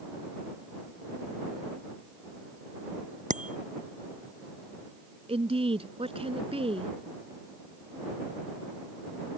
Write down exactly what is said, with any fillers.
Indeed, what can it be?